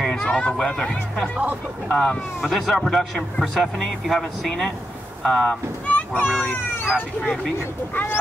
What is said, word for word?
all the weather. um, but this is our production, Persephone. If you haven't seen it, um, we're really happy for you to be here.